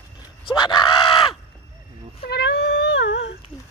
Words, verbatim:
สวัสดีสวัสดี